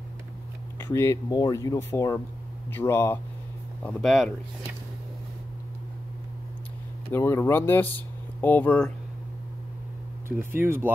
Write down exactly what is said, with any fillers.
create more uniform draw on the batteries. Then we're going to run this over to the fuse block.